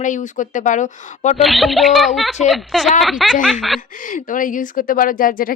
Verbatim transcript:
তোমরা ইউজ করতে পারো। পটল কুমড়ো, উচ্ছে যা ইচ্ছা তোমরা ইউজ করতে পারো যার যেটা